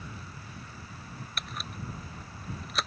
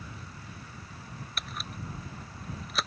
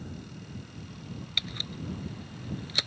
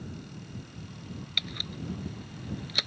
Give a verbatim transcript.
(no speech)